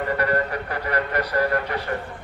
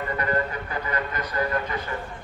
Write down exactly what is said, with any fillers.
Put your